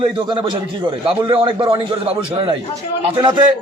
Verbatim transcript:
এই দোকানে বসে বিক্রি করে। বাবুল রে অনেকবার ওয়ার্নিং করেছে, বাবুল শুনে নাই। হাতে নাতে